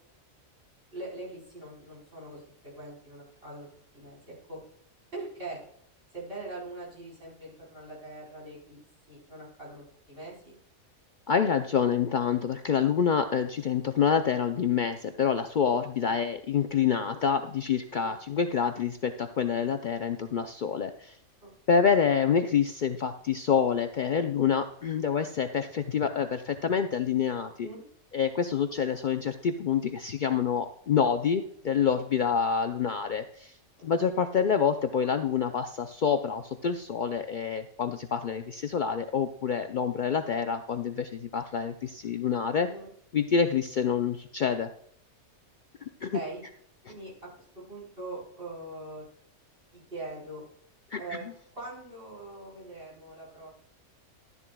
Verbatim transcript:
le, le eclissi non, non sono così frequenti, non accadono tutti i mesi. Ecco, perché sebbene la Luna giri sempre intorno alla Terra, le eclissi non accadono tutti i mesi? Hai ragione intanto, perché la Luna eh, gira intorno alla Terra ogni mese, però la sua orbita è inclinata di circa cinque gradi rispetto a quella della Terra intorno al Sole. Per avere un'eclisse, infatti, Sole, Terra e Luna devono essere perfettiva- eh, perfettamente allineati, e questo succede solo in certi punti che si chiamano nodi dell'orbita lunare. La maggior parte delle volte poi la Luna passa sopra o sotto il Sole e quando si parla di eclissi solare, oppure l'ombra della Terra quando invece si parla di eclissi lunare, quindi l'eclisse non succede. Ok, quindi a questo punto uh, ti chiedo, eh, quando vedremo la prossima?